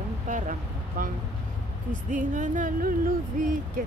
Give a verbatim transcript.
Παραμαπαμ, της δίνω ένα λουλούδι και